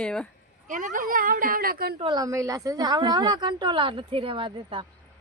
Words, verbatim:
એને તો આવડા આવડા કંટ્રોલા મહિલા છે, આવડા આવડા કંટ્રોલા નથી રહેવા દેતા.